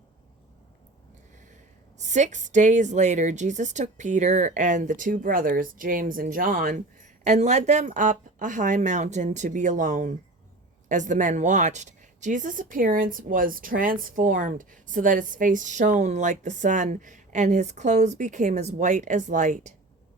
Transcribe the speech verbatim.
Six days later, Jesus took Peter and the two brothers, James and John, and led them up a high mountain to be alone. As the men watched, Jesus' appearance was transformed so that his face shone like the sun, and his clothes became as white as light.